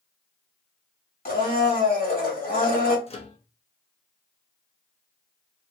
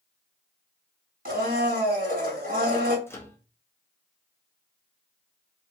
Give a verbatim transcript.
(no speech)